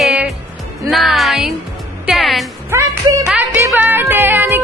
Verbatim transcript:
eight, nine, ten. Happy birthday, Happy birthday, Anika.